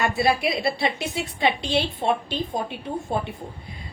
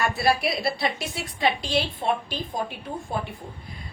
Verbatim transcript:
আজরাকের এটা thirty six, thirty eight, forty, forty two, forty four.